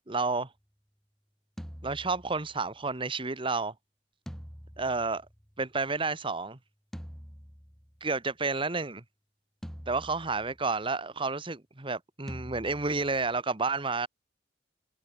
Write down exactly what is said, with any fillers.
เราเราชอบคนสามคนในชีวิตเราเออเป็นไปไม่ได้สองเกือบจะเป็นแล้วหนึ่งแต่ว่าเขาหายไปก่อนแล้วความรู้สึกแบบอืมเหมือนเอ็มวีเลยอะเรากลับบ้านมา